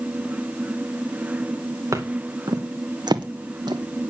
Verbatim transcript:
(no speech)